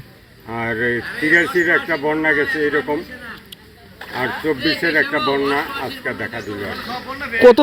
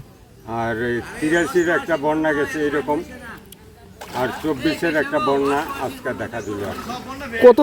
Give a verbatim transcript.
আর তিরাশির একটা বন্যা গেছে এরকম, আর চব্বিশের একটা বন্যা আজকে দেখা দিল। কত